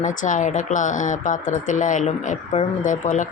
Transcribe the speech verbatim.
ചായയുടെ ക്ലാ പാത്രത്തിലായാലും എപ്പോഴും ഇതേപോലെ